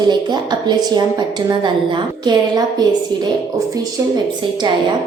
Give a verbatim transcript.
ിലേക്ക് apply ചെയ്യാൻ പറ്റുന്നതല്ല. Kerala P S സിയുടെ ഒഫീഷ്യൽ വെബ്സൈറ്റ് ആയ